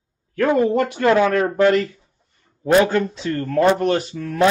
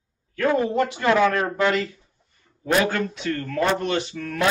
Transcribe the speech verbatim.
Yo, what's going on, everybody? Welcome to Marvelous Mike.